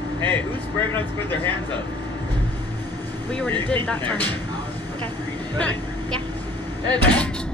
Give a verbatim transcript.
Hey, who's brave enough to put their hands up? We already did that time. Okay. Ready? Yeah. Hey,